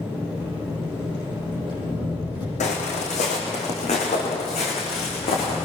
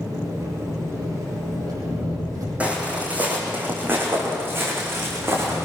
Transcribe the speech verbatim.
(no speech)